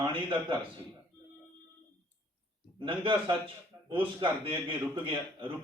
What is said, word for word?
ਪਾਣੀ ਦਾ ਘਰ ਸੀ। ਨੰਗਾ ਸੱਚ ਉਸ ਘਰ ਦੇ ਅੱਗੇ ਰੁਕ ਗਿਆ ਰੁਕ